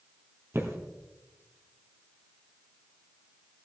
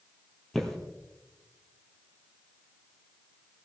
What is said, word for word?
(no speech)